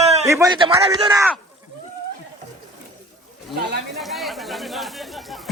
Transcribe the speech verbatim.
Ibu itu mana itu nak?